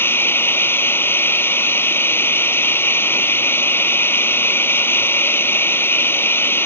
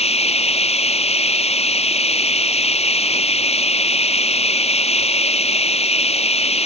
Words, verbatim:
(no speech)